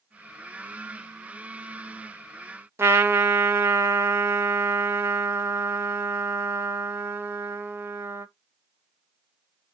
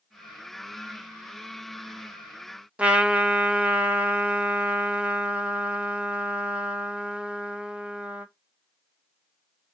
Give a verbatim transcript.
(no speech)